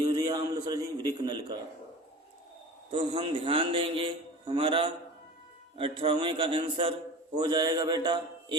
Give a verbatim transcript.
Urea अम्ल sir जी वृक्क नलिका। तो हम ध्यान देंगे, हमारा अठारहवें का आंसर हो जाएगा बेटा